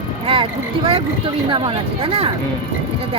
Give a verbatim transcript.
হ্যাঁ ঘুরতে পারে গুপ্ত বৃন্দাবন আছে তাই না?